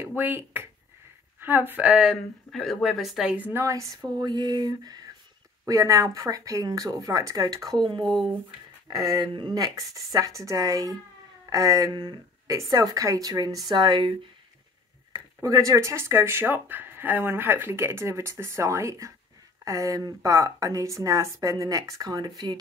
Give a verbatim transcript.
week. Have um I hope the weather stays nice for you. We are now prepping sort of like to go to Cornwall um next Saturday. Um it's self-catering, so we're going to do a Tesco shop and um, hopefully get it delivered to the site. Um but I need to now spend the next kind of few